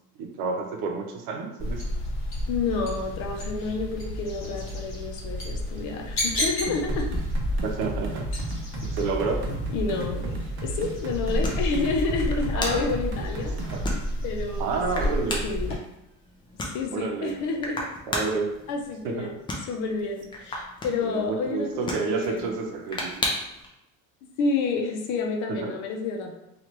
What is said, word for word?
¿Y trabajaste por muchos años en eso? No, trabajé un año porque quería otra vez para irme a Suecia a estudiar. ¿Se logró? Y no, sí, lo logré. Ahora vivo en Italia. Pero ah, sí, sí, sí. Así que súper bien. Pero me gusta que hayas hecho ese sacrificio. Sí, sí, a mí también me ha merecido la